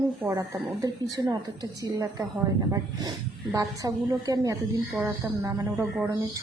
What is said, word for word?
পড়াতাম, ওদের পিছনে অতটা চিল্লাতে হয় না, বাট বাচ্চাগুলোকে আমি এতদিন পড়াতাম না, মানে ওরা গরমে